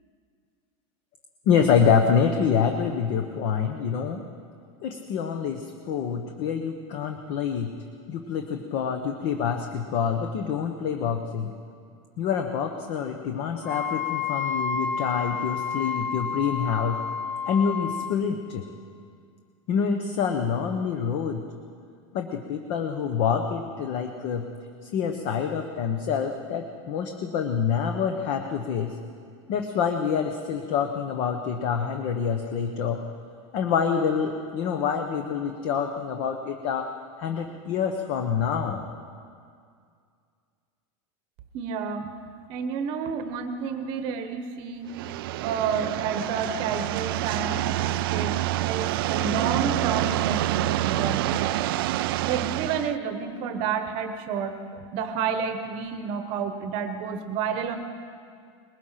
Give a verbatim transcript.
Yes, I definitely agree with your point. You know, it's the only sport where you can't play it. You play football, you play basketball, but you don't play boxing. You are a boxer, it demands everything from you your diet, your sleep, your brain health, and your spirit. You know, it's a lonely road, but the people who walk it like uh, see a side of themselves that most people never have to face. That's why we are still talking about it a hundred years later, and why will you know why we will be talking about it a hundred years from now. Yeah, and you know, one thing we rarely see uh, at the casual fan stage is the long-term investment in one sport. Everyone is looking for that headshot, the highlight reel knockout that goes viral on